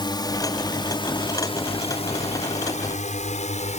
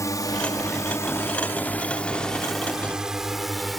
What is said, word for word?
(no speech)